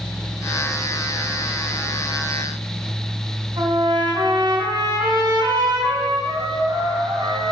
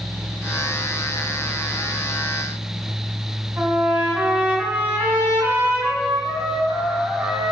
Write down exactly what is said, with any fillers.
(no speech)